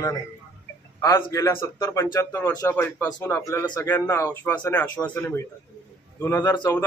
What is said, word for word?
नाही। आज गेल्या सत्तर पंच्याहत्तर वर्षापासून आपल्याला सगळ्यांना आश्वासने आश्वासने मिळतात। दोन हजार चौदा